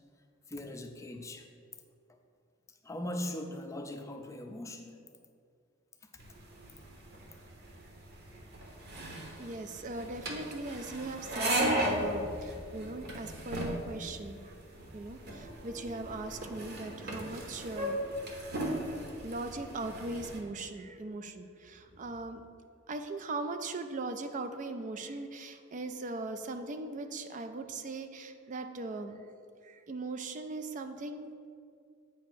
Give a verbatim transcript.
Fear is a cage. How much should uh, logic outweigh emotion? Yes, uh, definitely, as you have said, uh, you know, as per your question, you know, which you have asked me that how much uh, logic outweighs emotion. Emotion. Um, I think how much should logic outweigh emotion is uh, something which I would say that uh, emotion is something